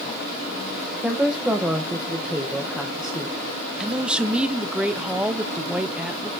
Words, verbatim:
Kemper strolled on to the table, half asleep. And those who meet in the great hall with the white atlas